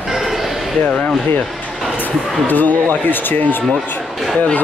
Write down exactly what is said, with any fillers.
Yeah, around here. It doesn't look like it's changed much. Yeah, there's